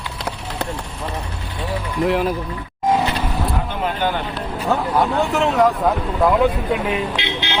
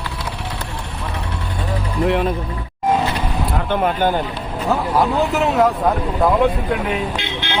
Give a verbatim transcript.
నువ్వేమన్నా చెప్పు. మాట్లాడాలి అనవసరం కాదు సార్. ఇప్పుడు ఆలోచించండి.